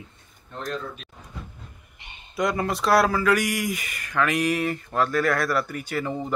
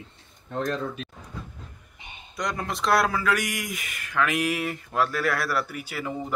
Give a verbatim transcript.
हो गया रोटी। तर नमस्कार मंडळी, आणि वाजलेले आहेत रात्रीचे नऊ